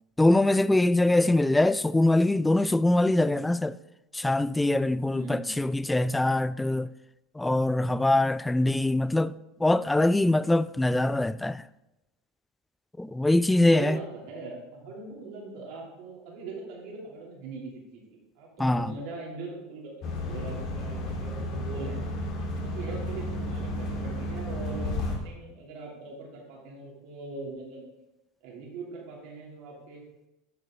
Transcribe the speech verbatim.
दोनों में से कोई एक जगह ऐसी मिल जाए सुकून वाली की, दोनों ही सुकून वाली जगह है ना सर। शांति है बिल्कुल, पक्षियों की चहचहाट और हवा ठंडी, मतलब बहुत अलग ही मतलब नजारा रहता है। तो वही चीजें है। हाँ है पहाड़ में तो मतलब आपको अभी देखो तंगी तो पहाड़ों में है नहीं किसी भी चीज की, आप हाँ मजा एंजॉय तो फुल कर सकते हो अगर आप उसका प्रॉपर गोल है। बस ये है थोड़ी सी मेहनत करनी पड़ती है, और प्लानिंग अगर आप प्रॉपर कर पाते हैं और उसको मतलब एग्जीक्यूट कर पाते हैं जो आपके